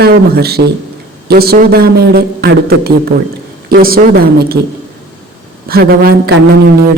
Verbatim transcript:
കർത്താവ് മഹർഷി യശോദാമയുടെ അടുത്തെത്തിയപ്പോൾ യശോദാമയ്ക്ക് ഭഗവാൻ കണ്ണനുണ്ണിയുടെ